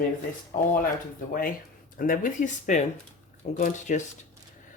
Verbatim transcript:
Move this all out of the way, and then with your spoon I'm going to just